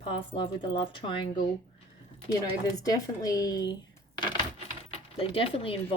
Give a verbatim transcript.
past love with the love triangle. You know, there's definitely, they definitely involve